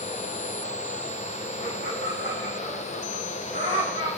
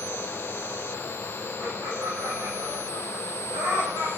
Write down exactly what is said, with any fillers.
(no speech)